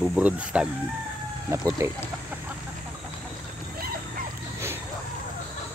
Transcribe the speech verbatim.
Broodstag na puti.